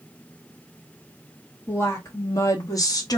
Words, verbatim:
Black mud was stirred